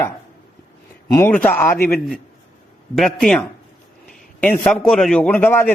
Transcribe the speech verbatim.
मूर्ता आदि वृत्तियां, इन सबको रजोगुण दबा देता